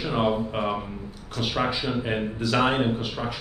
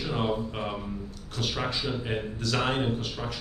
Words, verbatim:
of um, construction and design and construction